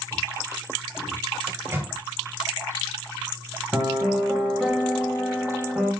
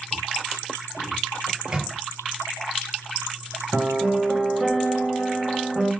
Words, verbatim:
(no speech)